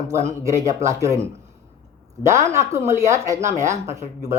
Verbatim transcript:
perempuan gereja pelacurin. Dan aku melihat ayat enam ya, pasal tujuh belas.